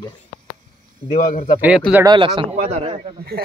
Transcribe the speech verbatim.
देवाघरचा तुझा डायलॉग सांग.